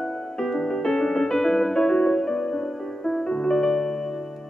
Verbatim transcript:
(no speech)